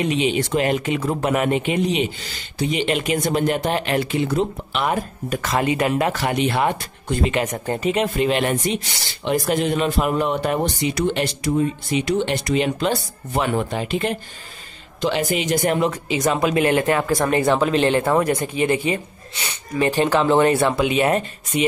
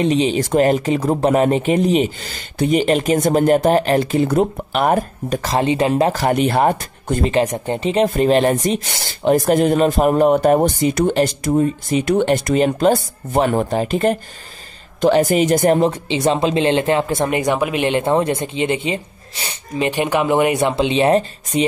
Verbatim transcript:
लिए, इसको alkyl group बनाने के लिए। तो ये एल्केन से बन जाता है एल्किल ग्रुप। आर खाली डंडा खाली हाथ कुछ भी कह सकते हैं, ठीक है, फ्री वैलेंसी। और इसका जो जनरल फार्मूला होता है वो सी to H two C to H two N plus one होता है, ठीक है। तो ऐसे ही जैसे हम लोग एग्जाम्पल भी ले लेते हैं, आपके सामने एग्जाम्पल भी ले लेता हूँ। जैसे कि ये देखिए मेथेन का हम लोगों ने एग्जाम्पल लिया है, सी